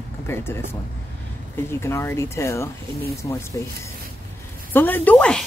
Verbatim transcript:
compared to this one. Because you can already tell it needs more space. So let's do it!